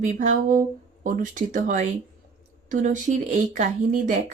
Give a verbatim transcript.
বিবাহ অনুষ্ঠিত হয়। তুলসীর এই কাহিনী দেখ